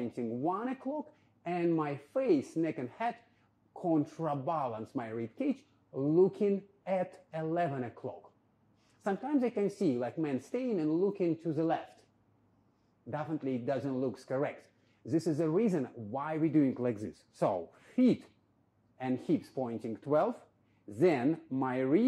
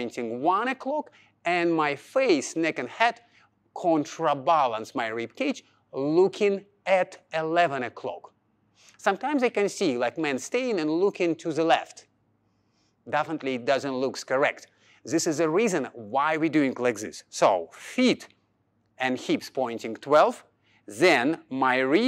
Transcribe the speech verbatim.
one o'clock, and my face, neck, and head contrabalance my rib cage, looking at eleven o'clock. Sometimes I can see like man staying and looking to the left. Definitely it doesn't look correct. This is the reason why we're doing like this. So feet and hips pointing twelve, then my rib